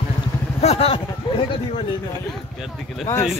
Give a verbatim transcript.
Ini kan di mana ini? Ganti kelas.